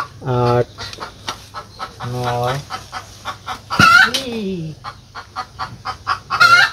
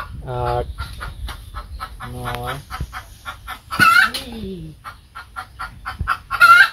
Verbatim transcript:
আট নয়